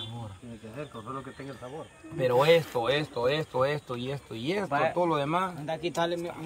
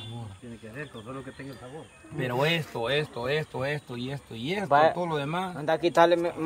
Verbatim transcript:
Tiene que ser con solo que tenga el sabor. Pero esto, esto, esto, esto y esto y esto, Va, todo lo demás. Anda a quitarle